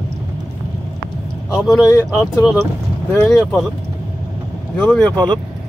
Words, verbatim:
Aboneyi artıralım, beğeni yapalım, yorum yapalım.